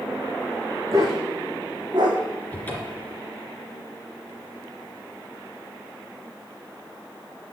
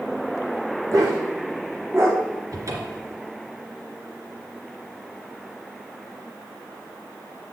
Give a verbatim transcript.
(no speech)